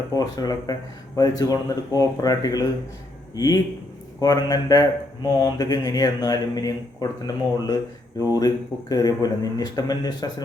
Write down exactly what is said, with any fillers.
പോസ്റ്ററുകളൊക്കെ വലിച്ചു കൊണ്ടുവന്നിട്ട് കോപ്പറാട്ടികൾ ഈ കുരങ്ങൻ്റെ മോന്തൊക്കെ എങ്ങനെയായിരുന്നു അലുമിനിയം കുടത്തിൻ്റെ മുകളിൽ ലോറി കയറിയ പോലെ നിന്നിഷ്ടം മന്യഷ്ടം